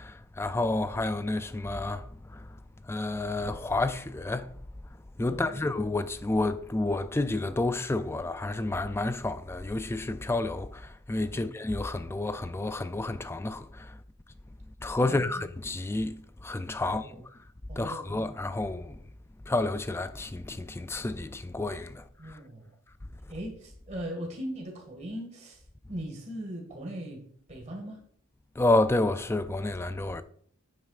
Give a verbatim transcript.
然后还有那什么，呃，滑雪，有，但是我我我这几个都试过了，还是蛮蛮爽的，尤其是漂流，因为这边有很多很多很多很长的河，河水很急很长的河，然后漂流起来挺挺挺刺激，挺过瘾的。哦，诶，呃，我听你的口音，你是国内北方的吗？哦，对，我是国内兰州人。